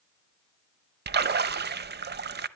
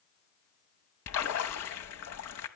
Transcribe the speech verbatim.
(no speech)